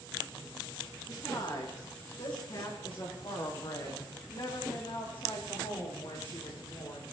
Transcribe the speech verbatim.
Besides, this cat is a thoroughbred, never been outside the home where she was born.